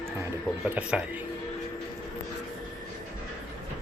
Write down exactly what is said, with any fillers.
เดี๋ยวผมก็จะใส่